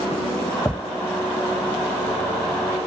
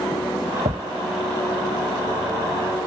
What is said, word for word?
(no speech)